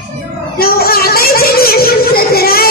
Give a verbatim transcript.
لو أعطيتني خمسة